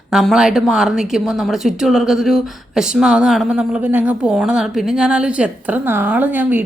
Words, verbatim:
നമ്മളായിട്ട് മാറി നിൽക്കുമ്പോൾ നമ്മുടെ ചുറ്റുമുള്ളവർക്ക് അതൊരു വിഷമാവുന്ന കാണുമ്പോൾ നമ്മൾ പിന്നെ അങ്ങ് പോണതാണ്. പിന്നെ ഞാൻ ആലോചിച്ചു എത്ര നാൾ ഞാൻ